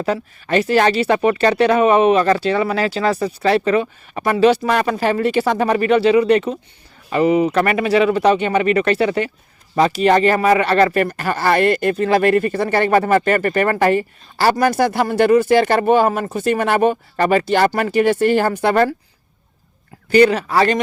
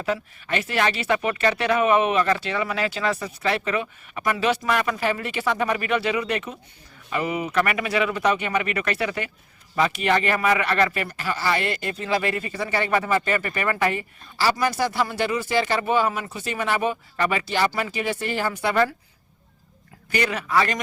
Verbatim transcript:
ऐसे आगे सपोर्ट करते रहो और अगर चैनल में नए चैनल सब्सक्राइब करो, अपन दोस्त में अपन फैमिली के साथ हमारे वीडियो जरूर देखो और कमेंट में ज़रूर बताओ कि हमारे वीडियो कैसे रहते। बाकी आगे हमारे अगर पे ए पिन ला वेरिफिकेशन करने के बाद हमारे पे, पे, पेमेंट आई आप मन साथ हम जरूर शेयर करबो, हम खुशी मनाबो, काबर कि आप मन की वजह से ही हम सबन फिर आगे